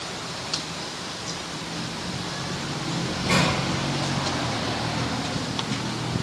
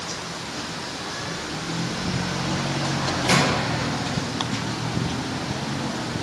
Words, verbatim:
(no speech)